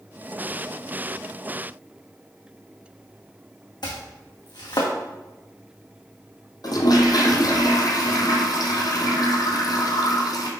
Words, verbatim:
(no speech)